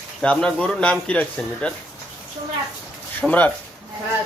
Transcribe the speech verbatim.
আপনার গরুর নাম কি রাখছেন? এটার সম্রাট। সম্রাট।